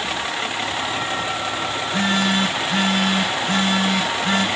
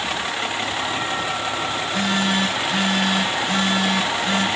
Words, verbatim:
(no speech)